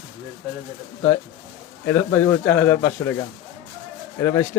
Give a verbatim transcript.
এটা প্রাইস চার হাজার পাঁচশো টাকা। এটা প্রাইসটা